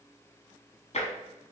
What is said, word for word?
(no speech)